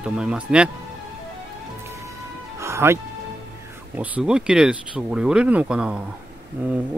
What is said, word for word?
と思いますね。はい。お、すごい綺麗です。ちょっとこれ寄れるのかな。お